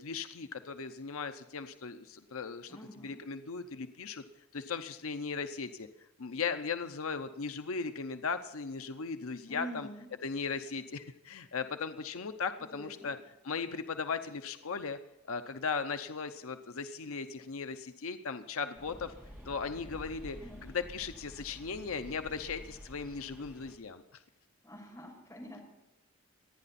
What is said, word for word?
движки, которые занимаются тем, что что-то тебе рекомендуют или пишут, то есть в том числе и нейросети. Я, я называю вот неживые рекомендации, неживые друзья, там, Мгм. это нейросети. Э, Потом, почему так? Потому что Интересно. мои преподаватели в школе, э, когда началось вот засилие этих нейросетей, там, чат-ботов, то они говорили, Мгм. когда пишете сочинение, не обращайтесь к своим неживым друзьям. Ага, понятно.